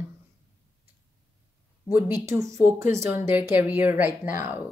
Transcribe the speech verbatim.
would be too focused on their career right now.